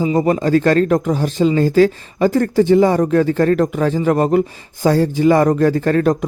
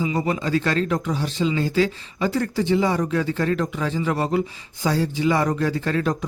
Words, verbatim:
संगोपन अधिकारी डॉक्टर हर्षल नेहते, अतिरिक्त जिल्हा आरोग्य अधिकारी डॉक्टर राजेंद्र बागुल, सहाय्यक जिल्हा आरोग्य अधिकारी डॉक्टर